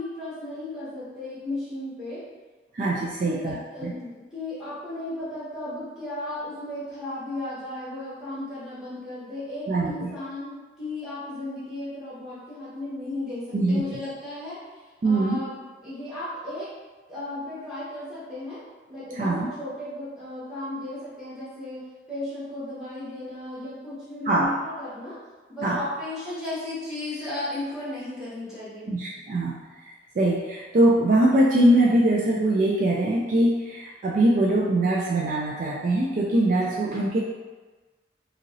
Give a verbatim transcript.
Trust नहीं कर सकते एक मशीन पे हाँ जी, सही कहा अ, आपने। कि आपको नहीं पता कब क्या उसमें खराबी आ जाए, वह काम करना बंद कर दे। एक हाँ जी, इंसान की आप ज़िंदगी एक रोबोट के हाथ में नहीं दे सकते। नहीं मुझे दे लगता है हुँ, अ, ये आप एक अ, पे ट्राई कर सकते हैं, लाइक जैसे हाँ, छोटे बहुत अ, काम दे सकते हैं, जैसे पेशेंट को दवाई देना या कुछ भी हाँ, मॉनिटर करना, बट हाँ, ऑपरेशन जैसी चीज़ अ, इनको नहीं करनी चाहिए। मुश्किल हाँ, सही। तो वहाँ पर चीन में अभी दरअसल वो यही कह रहे हैं कि अभी वो लोग नर्स बनाना चाहते हैं क्योंकि नर्स वो उनके